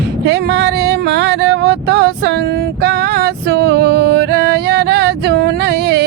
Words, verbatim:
હે મારે મારવો તો શંકાસુર અર્જુનએ